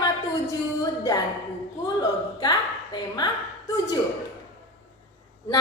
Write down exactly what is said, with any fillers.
tema tujuh dan buku logika tema tujuh.